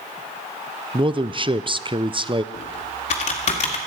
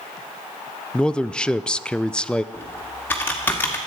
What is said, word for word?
Northern ships carried slight